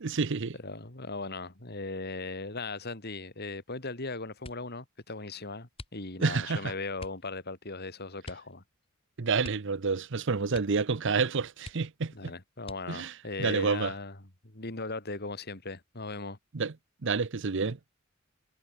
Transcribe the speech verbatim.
Sí. Pero, pero bueno, eh, nada, Santi, eh, ponete al día con la Fórmula Uno que está buenísima. Y nada, yo me veo un par de partidos de esos Oklahoma. Dale, los dos nos ponemos al día con cada deporte. Dale, pero bueno, Dale, eh, Juanma. nada, lindo hablarte como siempre. Nos vemos. Da- dale, que estés bien.